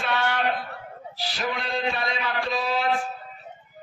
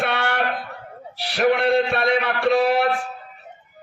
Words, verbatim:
Seven Talem across